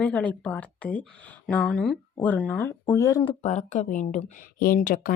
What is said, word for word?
உண்மைகளை பார்த்து நானும் ஒரு நாள் உயர்ந்து பறக்க வேண்டும் என்ற